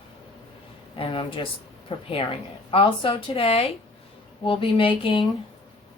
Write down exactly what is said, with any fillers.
and I'm just preparing it. Also today, we'll be making